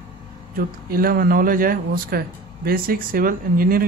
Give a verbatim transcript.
जो eleven knowledge है वो उसका है बेसिक सिविल इंजीनियरिंग